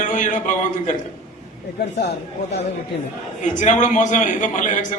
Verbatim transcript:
భగవంతుని కనుక ఎక్కడ సార్ పోతా ఇచ్చినప్పుడు మోసం ఏదో మళ్ళీ ఎలక్షన్